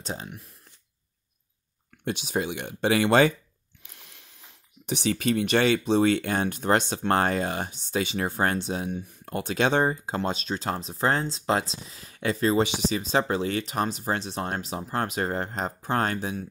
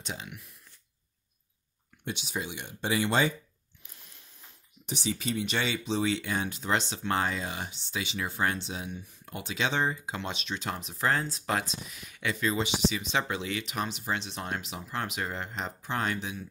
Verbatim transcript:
ten, which is fairly good. But anyway, to see P B J, Bluey, and the rest of my uh, stationary friends and all together, come watch Drew Toms and Friends. But if you wish to see them separately, Toms and Friends is on Amazon Prime, so if you have Prime, then